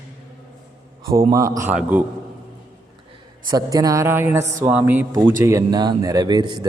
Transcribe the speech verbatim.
ಹೋಮ ಹಾಗೂ ಸತ್ಯನಾರಾಯಣ ಸ್ವಾಮಿ ಪೂಜೆಯನ್ನು ನೆರವೇರಿಸಿದ